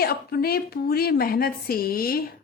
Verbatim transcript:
अपने पूरी मेहनत से